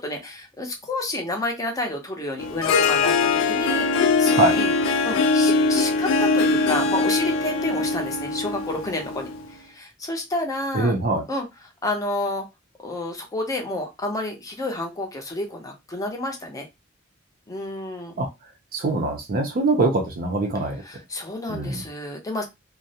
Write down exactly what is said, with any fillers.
とね、少し生意気な態度を取るように上の子がなった時に、すごい、はい、し叱ったというか、まあ、お尻ペンペンをしたんですね、小学校ろくねんの子に。そしたら、ええ、はうん、あの、うそこでもうあんまりひどい反抗期はそれ以降なくなりましたね。うーん。あ、そうなんすね。それなんか良かったです、長引かないでて。そうなんでうん。す。で、ま